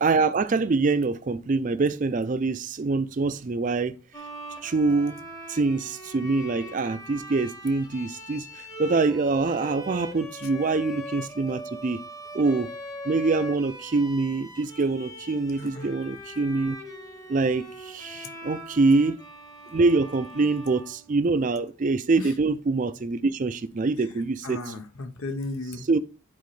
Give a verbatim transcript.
I have actually been hearing of complaint. My best friend has always once once in a while throw things to me like, ah, this girl is doing this, this. But I, uh, ah, what happened to you? Why are you looking slimmer today? Oh, Miriam wanna kill me. This girl wanna kill me. This girl wanna kill me. Like, okay, lay your complaint, but you know now they say they don't put out in relationship. Now you they go use settle. Ah, I'm telling you. So